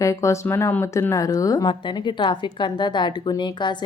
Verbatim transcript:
కాయ కోసమని అమ్ముతున్నారు. మొత్తానికి ట్రాఫిక్ అంతా దాటుకుని కాసేపు